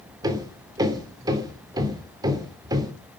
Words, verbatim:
(no speech)